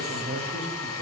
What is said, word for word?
Merci.